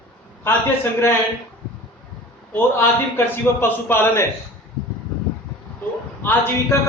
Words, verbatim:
खाद्य संग्रहण और आदिम कृषि व पशुपालन है। तो आजीविका